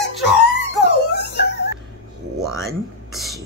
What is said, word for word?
Triangles! One, two.